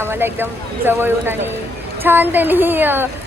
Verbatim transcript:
आम्हाला एकदम जवळून आणि छान त्यांनी